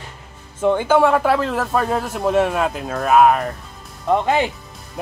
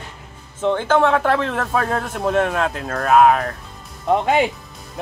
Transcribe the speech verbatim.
So ito mga ka-travel, without further ado, simulan na natin. Rawr! Okay!